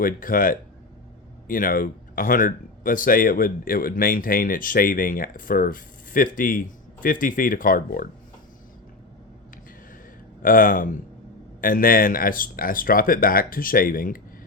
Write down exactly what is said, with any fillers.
would cut, you know, a hundred. Let's say it would it would maintain its shaving for fifty, fifty feet of cardboard. Um, and then I I strop it back to shaving,